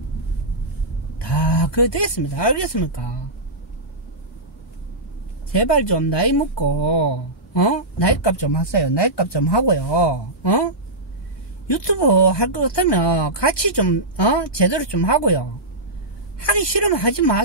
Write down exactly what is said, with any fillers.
다 그 됐습니다. 알겠습니까? 제발 좀 나이 묻고 어? 나이값 좀 하세요. 나이값 좀 하고요. 어? 유튜브 할 것 같으면 같이 좀 어? 제대로 좀 하고요. 하기 싫으면 하지 마.